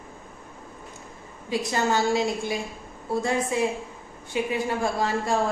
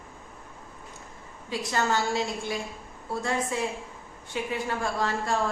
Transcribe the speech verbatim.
भिक्षा मांगने निकले। उधर से श्री कृष्ण भगवान का